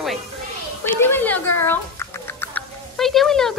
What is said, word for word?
Wait. What are you doing, little girl? What are you doing, little girl?